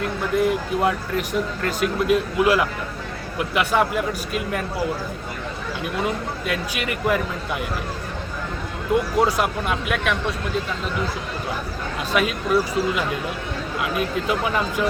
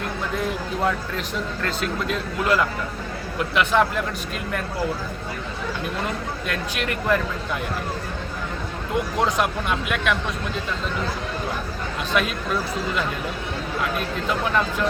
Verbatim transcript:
मध्ये किंवा ट्रेस ट्रेसिंगमध्ये मुलं लागतात, पण तसं आपल्याकडे स्किल मॅन पॉवर नाही आणि म्हणून त्यांची रिक्वायरमेंट काय आहे तो कोर्स आपण आपल्या कॅम्पसमध्ये त्यांना देऊ शकतो का असाही प्रयोग सुरू झालेला आहे आणि तिथं पण आमचं